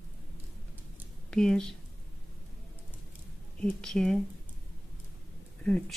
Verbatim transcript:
bir iki üç